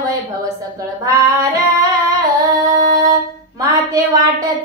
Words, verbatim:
वैभव सकळ भार माते वाटत